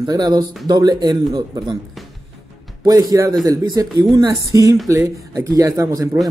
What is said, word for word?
grados, doble en, perdón, puede girar desde el bíceps y una simple, aquí ya estamos en problemas.